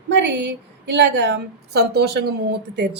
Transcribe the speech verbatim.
మరి ఇలాగా సంతోషంగా మూతి తెరిచి